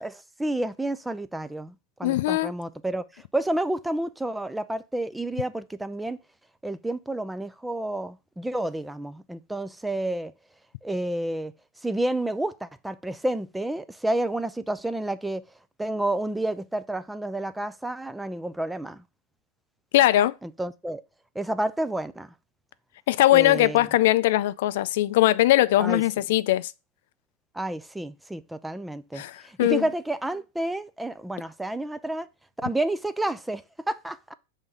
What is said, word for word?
Eh, sí, es bien solitario cuando estás Ujú. remoto, pero por eso me gusta mucho la parte híbrida porque también el tiempo lo manejo yo, digamos. Entonces, eh, si bien me gusta estar presente, si hay alguna situación en la que tengo un día que estar trabajando desde la casa, no hay ningún problema. Claro. Entonces, esa parte es buena. Está bueno que puedas Eh, cambiar entre las dos cosas, sí. Como depende de lo que vos más ay, sí. necesites. Ay, sí, sí, totalmente. Y Mm. fíjate que antes, eh, bueno, hace años atrás, también hice clases.